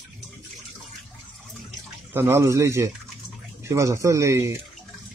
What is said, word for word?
Está no hablas leche. ¿Qué vas a hacerle?